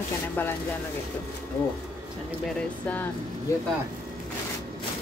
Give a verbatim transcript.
Kena balanjana gitu. Oh. Can diberesan. Iya tah.